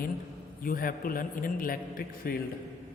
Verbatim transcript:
You have to learn in an electric field.